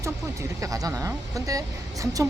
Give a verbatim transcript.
특정 포인트 이렇게 가잖아요. 근데 삼천